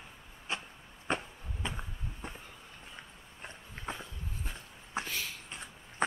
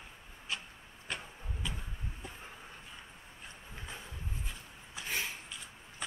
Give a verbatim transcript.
(no speech)